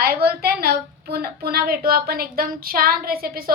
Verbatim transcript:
काय बोलते ना, पुन्हा पुन्हा भेटू आपण एकदम छान रेसिपी